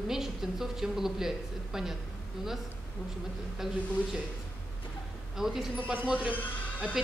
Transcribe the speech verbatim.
меньше птенцов, чем вылупляется, это понятно. И у нас, в общем, это также и получается. А вот если мы посмотрим, опять